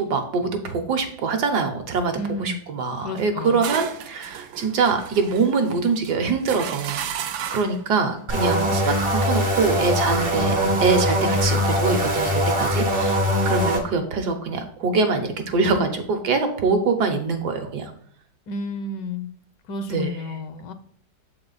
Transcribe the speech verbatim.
막 뭐도 보고 싶고 하잖아요. 드라마도 음. 보고 싶고 막. 그렇죠. 예, 그러면 진짜 이게 몸은 못 움직여요. 힘들어서. 그러니까 그냥 스마트폰 켜놓고 애 자는데 애 잘 때 같이 옆에 누워있거든요. 잘 때까지. 그러면 그 옆에서 그냥 고개만 이렇게 돌려가지고 계속 보고만 있는 거예요. 그냥. 음, 그러시군요. 네.